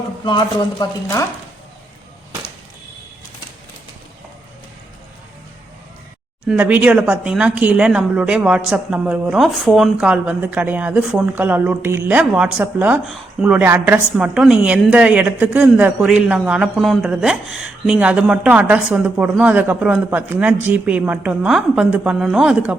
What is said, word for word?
Order வந்து பார்த்தீங்கன்னா இந்த வீடியோவில் பார்த்தீங்கன்னா கீழே நம்மளுடைய வாட்ஸ்அப் நம்பர் வரும். ஃபோன் கால் வந்து கிடையாது, ஃபோன் கால் அலோட் இல்லை. வாட்ஸ்அப்பில் உங்களுடைய அட்ரஸ் மட்டும் நீங்கள் எந்த இடத்துக்கு இந்த கொரியல் நாங்கள் அனுப்பணுன்றது நீங்கள் அது மட்டும் அட்ரஸ் வந்து போடணும். அதுக்கப்புறம் வந்து பார்த்தீங்கன்னா ஜிபே மட்டும்தான் வந்து பண்ணணும். அதுக்கப்புறம்